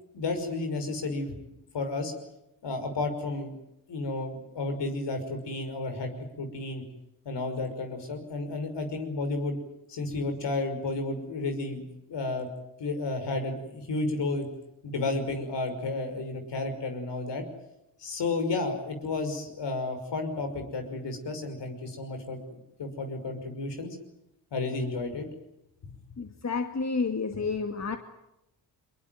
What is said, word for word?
That's really necessary for us, uh, apart from you know our daily life routine, our hectic routine, and all that kind of stuff. And and I think Bollywood, since we were child, Bollywood really uh, play, uh, had a huge role developing our cha- you know character and all that. So yeah, it was a fun topic that we discussed, and thank you so much for for your contributions. I really enjoyed it. Exactly, same.